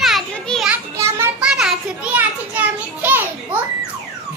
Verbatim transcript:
যদি আজকে আমার পড়া ছুটি আছে, আমি খেলবো।